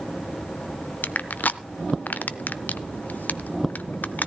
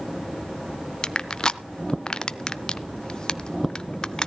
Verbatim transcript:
(no speech)